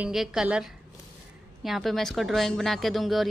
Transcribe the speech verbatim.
देंगे कलर। यहाँ पे मैं इसको ड्राइंग बना के दूंगी और